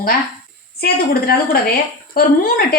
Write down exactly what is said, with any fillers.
சேர்த்து கொடுத்துட்டு அது கூடவே ஒரு மூணு